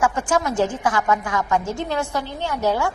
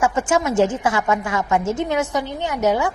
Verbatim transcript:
terpecah menjadi tahapan-tahapan. Jadi milestone ini adalah